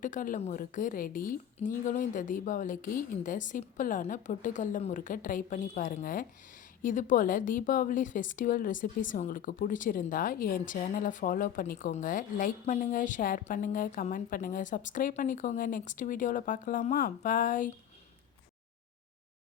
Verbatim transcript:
பொட்டுக்கடலை முறுக்கு ரெடி. நீங்களும் இந்த தீபாவளிக்கு இந்த சிம்பிளான பொட்டுக்கடலை முறுக்கை ட்ரை பண்ணி பாருங்கள். இது போல் தீபாவளி ஃபெஸ்டிவல் ரெசிபிஸ் உங்களுக்கு பிடிச்சிருந்தா என் சேனலை ஃபாலோ பண்ணிக்கோங்க. லைக் பண்ணுங்கள், ஷேர் பண்ணுங்கள், கமெண்ட் பண்ணுங்கள், சப்ஸ்கிரைப் பண்ணிக்கோங்க. நெக்ஸ்ட் வீடியோவில் பார்க்கலாமா? பாய்.